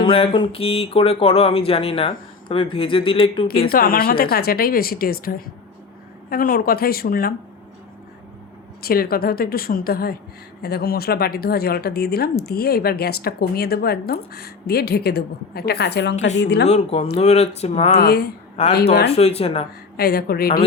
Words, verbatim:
তোমরা এখন কি করে করো আমি জানি না, তবে ভেজে দিলে একটু কিন্তু আমার মতে কাঁচাটাই বেশি টেস্ট হয়। এখন ওর কথাই শুনলাম, ছেলের কথাও তো একটু শুনতে হয়। দেখো মশলা বাটি ধোয়া জলটা দিয়ে দিলাম, দিয়ে এবার গ্যাসটা কমিয়ে দেবো একদম, দিয়ে ঢেকে দেবো। একটা কাঁচা লঙ্কা দিয়ে দিলাম, গন্ধ বেরোচ্ছে মা, আর তরস হইছে না। এই দেখো রেডি।